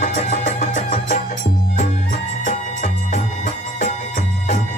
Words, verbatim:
(no speech)